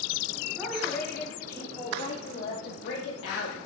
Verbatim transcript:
Motivated people going to love to break it out.